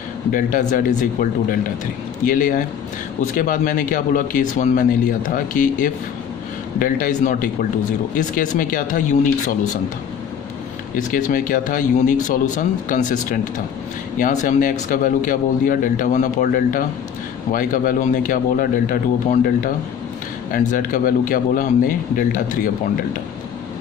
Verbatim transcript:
Delta Z is equal to delta three, ये ले आए। उसके बाद मैंने क्या बोला, केस वन मैंने लिया था कि if delta is not equal to zero, इस केस में क्या था, यूनिक सॉल्यूशन था। इस केस में क्या था, यूनिक सॉल्यूशन कंसिस्टेंट था। यहाँ से हमने एक्स का वैल्यू क्या बोल दिया, delta one upon delta, Y का वैल्यू हमने क्या बोला, delta two upon delta, and Z का वैल्यू क्या बोला हमने, डेल्टा थ्री अपॉन डेल्टा।